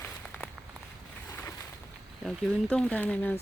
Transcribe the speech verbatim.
여기 운동 다니면서